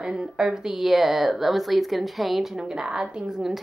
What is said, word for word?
And over the year, obviously it's going to change and I'm going to add things, I'm going to